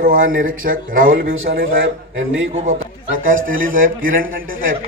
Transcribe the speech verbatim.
निरीक्षक राहुल भिवसाने साहेब यांनी खूप, प्रकाश तेली साहेब, किरण कंटे साहेब